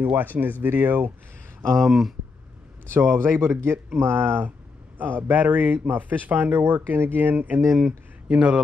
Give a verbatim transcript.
watching this video. Um, so I was able to get my uh, battery, my fish finder working again, and then, you know, the